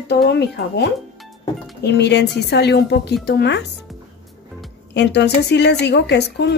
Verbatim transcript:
todo mi jabón. Y miren, sí salió un poquito más. Entonces sí les digo que es como